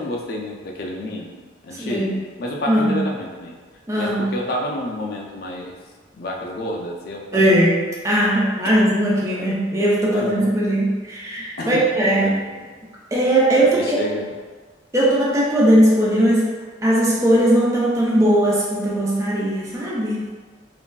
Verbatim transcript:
não gostei daquele menino antigo, mas o papel uhum. dele era ruim também. Uhum. Mas porque eu tava num momento mais vacas gordas. Eu... É. Ah, ah, aqui, né? Eu tô fazendo isso por aí. Pois é. é eu, tô, eu tô até podendo escolher, mas as escolhas não estão tão boas quanto eu gostaria, sabe?